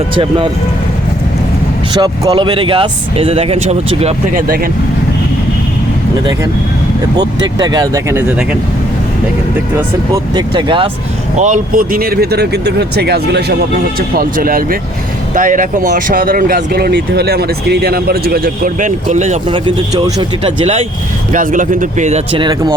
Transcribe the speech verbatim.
হচ্ছে আপনার সব কলবেরি গাছ, এই যে দেখেন সব হচ্ছে গ্রাফ থেকে দেখেন, দেখেন প্রত্যেকটা গাছ দেখেন, এই যে দেখেন দেখেন দেখতে পাচ্ছেন প্রত্যেকটা গাছ অল্প দিনের ভিতরে কিন্তু হচ্ছে গাছগুলো সব আপনার হচ্ছে ফল চলে আসবে। তাই এরকম অসাধারণ গাছগুলো নিতে হলে আমার স্ক্রিনে দেওয়া নাম্বারে যোগাযোগ করবেন, করলে আপনারা কিন্তু চৌষট্টিটা জেলায় গাছগুলো কিন্তু পেয়ে যাচ্ছেন এরকম।